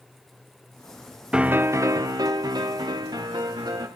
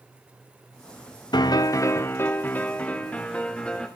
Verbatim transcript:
(no speech)